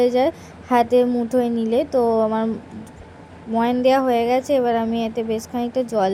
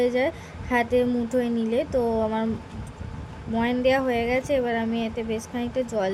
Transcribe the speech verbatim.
হয়ে যায় হাতের মুঠোয় নিলে। তো আমার ময়ান দেওয়া হয়ে গেছে, এবার আমি এতে বেশ খানিকটা জল